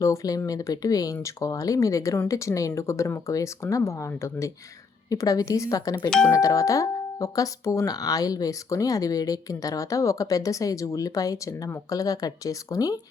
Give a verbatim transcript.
లో ఫ్లేమ్ మీద పెట్టి వేయించుకోవాలి. మీ దగ్గర ఉంటే చిన్న ఎండు కొబ్బరి ముక్క వేసుకున్నా బాగుంటుంది. ఇప్పుడు అవి తీసి పక్కన పెట్టుకున్న తర్వాత ఒక స్పూన్ ఆయిల్ వేసుకొని అది వేడెక్కిన తర్వాత ఒక పెద్ద సైజు ఉల్లిపాయ చిన్న ముక్కలుగా కట్ చేసుకొని